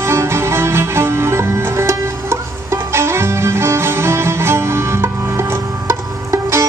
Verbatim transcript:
(no speech)